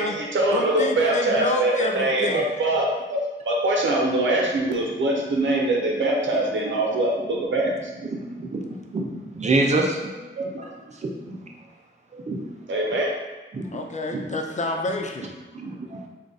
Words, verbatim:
You totally baptized in the name of the Father. My question I was going to ask you was, what's the name that they baptized in all throughout the book of Acts? Jesus. Amen. Okay, that's salvation.